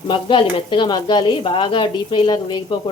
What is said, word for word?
మగ్గాలి, మెత్తగా మగ్గాలి, బాగా డీప్ ఫ్రై లాగా వేగిపోకూడదు.